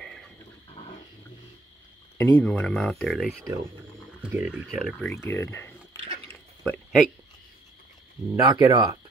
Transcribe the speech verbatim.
And even when I'm out there, they still get at each other pretty good. But hey, knock it off.